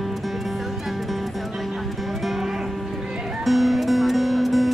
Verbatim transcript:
(no speech)